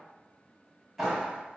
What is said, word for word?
(no speech)